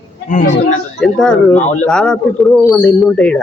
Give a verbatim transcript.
ఎంత దాదాపు ఇప్పుడు వంద ఇల్లు ఉంటాయి.